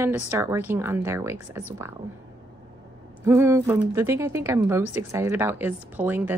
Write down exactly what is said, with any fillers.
and start working on their wigs as well. The thing I think I'm most excited about is pulling this